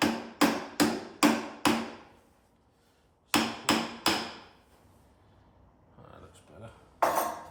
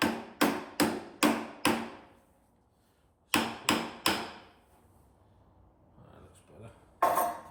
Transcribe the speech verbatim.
That looks better.